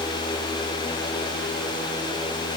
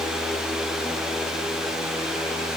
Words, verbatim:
(no speech)